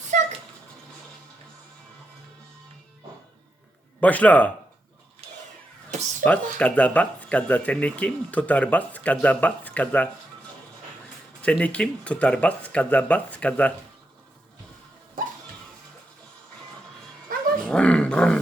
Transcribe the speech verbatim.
Sak. Başla. Bas gaza, bas gaza, seni kim tutar, bas gaza, bas gaza. Seni kim tutar, bas gaza, bas gaza.